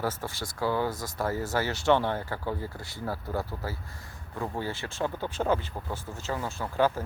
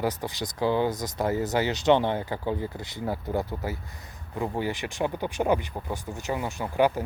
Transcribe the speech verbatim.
Teraz to wszystko zostaje zajeżdżona, jakakolwiek roślina, która tutaj próbuje się, trzeba by to przerobić po prostu, wyciągnąć tą kratę.